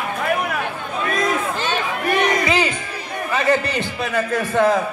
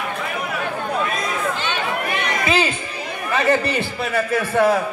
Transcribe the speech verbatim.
Peace. Peace. Aga peace pa na sa